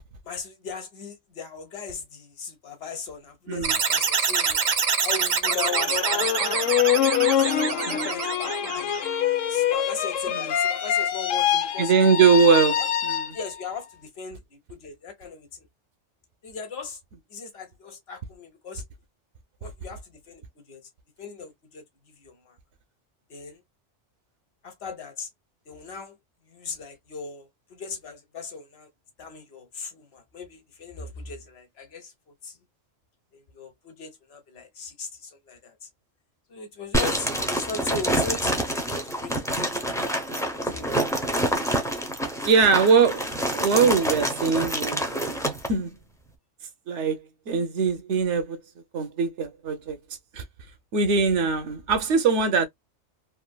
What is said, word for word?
My su- their su- their oga is the supervisor now. Plus Mm. supervisor. So how will you now understand? For example, I'm working in a department and the supervisor is saying that the supervisor is not working It because didn't do well. Mm. yes, we have to defend the project, that kind of a thing. They are just easy that just tackle me because what you have to defend the project. Defending of the project will give you your mark. Then after that, they will now use like your project supervisor will now determine your full mark. Maybe defending of project is like I guess forty, then your project will now be like sixty, something like that. So it was just something it was going to be difficult to bring together to Yeah, what what we were saying was like Gen Z is being able to complete their projects within um I've seen someone that